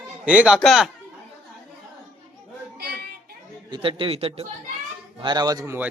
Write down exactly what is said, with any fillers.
हे काका इथं ठेव इथं ठेव बाहेर आवाज घुमवायचा.